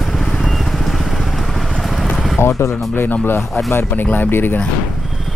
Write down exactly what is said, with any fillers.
ஆட்டோவில் நம்மளே நம்மளை அட்மையர் பண்ணிக்கலாம் எப்படி இருக்குன்னு.